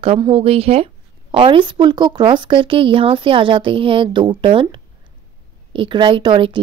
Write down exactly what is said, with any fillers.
कम हो गई है। और इस पुल को क्रॉस करके यहाँ से आ जाते हैं दो टर्न, एक राइट और एक